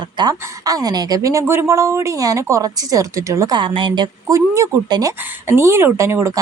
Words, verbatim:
ചേർക്കാം. അങ്ങനെയൊക്കെ. പിന്നെ കുരുമുളക് പൊടി ഞാൻ കുറച്ച് ചേർത്തിട്ടുള്ളൂ, കാരണം എൻ്റെ കുഞ്ഞു കുട്ടന് നീലൂട്ടന് കൊടുക്കാൻ